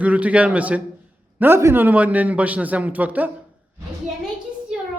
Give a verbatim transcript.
Gürültü gelmesin. Ne yapıyorsun oğlum annenin başına sen mutfakta? Yemek istiyorum.